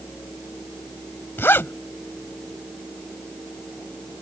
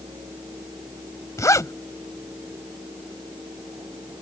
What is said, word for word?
(no speech)